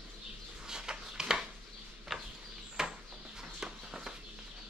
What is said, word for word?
(no speech)